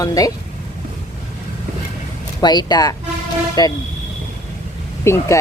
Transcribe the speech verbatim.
ఉంది. White, red, pink